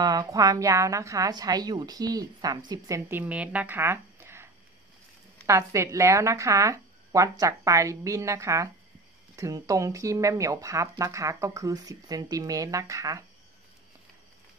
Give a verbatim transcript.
ความยาวนะคะใช้อยู่ที่สามสิบเซนติเมตรนะคะตัดเสร็จแล้วนะคะวัดจากปลายริบบิ้นนะคะถึงตรงที่แม่เหมียวพับนะคะก็คือสิบเซนติเมตรนะคะ